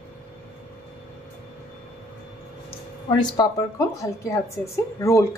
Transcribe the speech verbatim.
और इस पापड़ को हल्के हाथ से ऐसे रोल